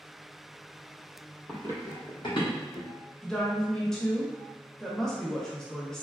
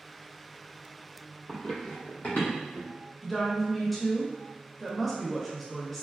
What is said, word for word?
You dying for me too? That must be what she was going to say.